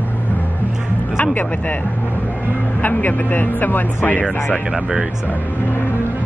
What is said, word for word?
This I'm good like. with it. I'm good with it. Someone's we'll quite excited. See you here in a second. I'm very excited.